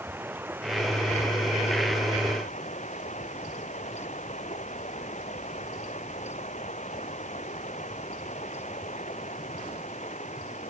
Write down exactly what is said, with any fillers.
(no speech)